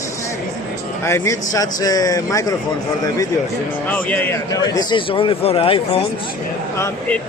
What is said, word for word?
I need such a microphone for the videos, you know. Oh, yeah, yeah. No, this is only for iPhones? Um, it,